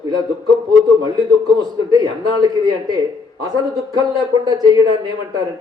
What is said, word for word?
ఇలా దుఃఖం పోతూ మళ్ళీ దుఃఖం వస్తుంటే ఎన్నాళ్ళకి ఇది అంటే అసలు దుఃఖం లేకుండా చేయడాన్ని ఏమంటారంటే